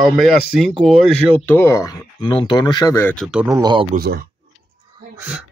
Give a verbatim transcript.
Ao sessenta e cinco hoje eu tô, ó, não tô no Chevette, eu tô no Logos, ó.